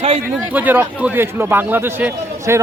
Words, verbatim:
শহীদ মুগ্ধ যে রক্ত দিয়েছিল বাংলাদেশে, সেই